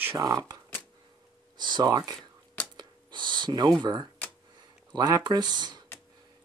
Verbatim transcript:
Chop, Sock, Snover, Lapras,